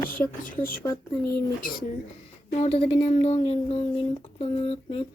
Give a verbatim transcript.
Yaklaşık Şubat'ın yirmi ikisinde. Orada da benim doğum günüm, doğum günümü kutlamayı unutmayın.